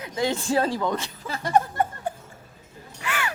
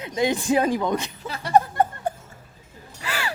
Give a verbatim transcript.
내일 지연이 먹여.